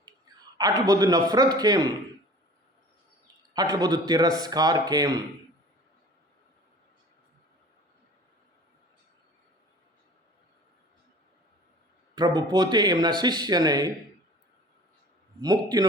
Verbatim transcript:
આટલું બધું નફરત કેમ? આટલું બધું તિરસ્કાર કેમ? પ્રભુ પોતે એમના શિષ્યને મુક્તિનો